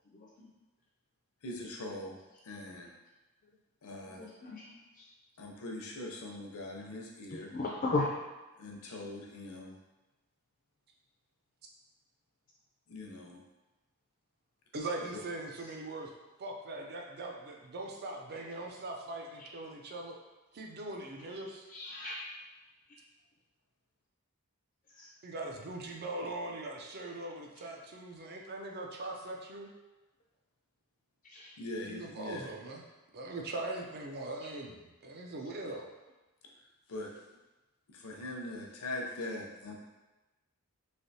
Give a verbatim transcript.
He's a troll, and uh, I'm pretty sure someone got in his ear and told him, you know. It's like he's saying in so many words, fuck that. That, that, that. Don't stop banging. Don't stop fighting and killing each other. Keep doing it, you niggas. He got his Gucci belt on. He got a shirt over the tattoos. And ain't that nigga a trisexual? Yeah, he's a bozo, yeah. man. That nigga try anything he wants. That nigga, that nigga's a weirdo. But for him to attack that,